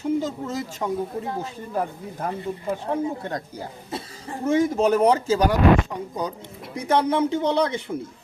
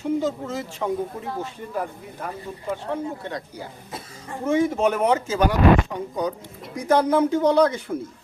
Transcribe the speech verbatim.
সুন্দর পুরোহিত সঙ্গ করি বসলেন রাজগিরি ধান দুধবার সম্মুখে রাখিয়া। পুরোহিত বলে বর কে বানাতো? শঙ্কর। পিতার নামটি বলো আগে শুনি।